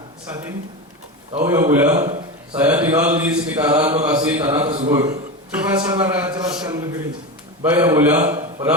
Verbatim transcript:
Satin. Tahu yang mulia, saya tinggal di sekitaran lokasi tanah tersebut. Coba sabar jelaskan lebih rinci. Baik yang mulia, pada